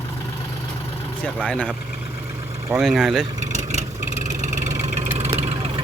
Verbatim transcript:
เสียกหลายนะครับของง่ายๆเลย